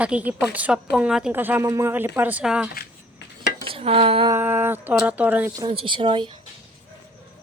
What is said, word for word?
Nakikipag-swap po ang ating kasama mga kalipar sa sa tora-tora ni Francis Roy.